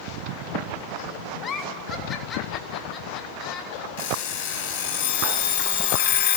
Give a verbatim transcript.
(no speech)